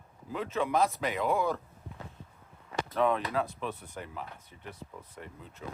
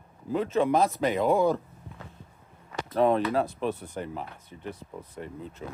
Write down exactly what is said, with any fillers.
Mucho más mejor. No, you're not supposed to say más. You're just supposed to say mucho